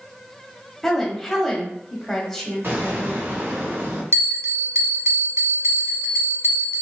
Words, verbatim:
"Helen! Helen!" he cried as she entered the room.